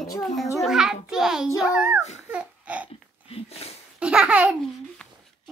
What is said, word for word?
就就还变用。